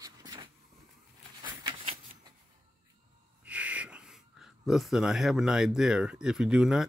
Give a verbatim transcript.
Listen, I have an idea. If you do not